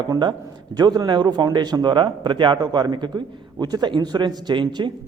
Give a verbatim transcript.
కాకుండా జ్యోతుల నెహ్రూ ఫౌండేషన్ ద్వారా ప్రతి ఆటో కార్మికుడికి ఉచిత ఇన్సూరెన్స్ చేయించి